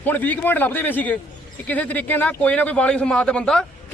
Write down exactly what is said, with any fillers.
ਹੁਣ ਵੀਹ ਪੁਆਇੰਟ ਲੱਭਦੇ ਪਏ ਸੀਗੇ ਕਿ ਕਿਸੇ ਤਰੀਕੇ ਨਾਲ ਕੋਈ ਨਾ ਕੋਈ ਵਾਲਿੰਗ ਸਮਾਜ ਦਾ ਬੰਦਾ